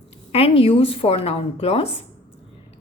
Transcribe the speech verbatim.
and use for noun clause.